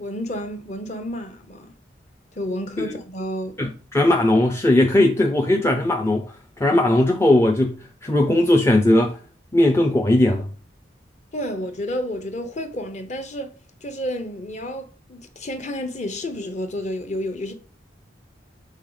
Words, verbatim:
文转文转码嘛，就文科转到转码农是也可以，对，我可以转成码农，转成码农之后，我就是不是工作选择面更广一点了？对，我觉得我觉得会广点，但是就是你要先看看自己适不适合做这个，有有有些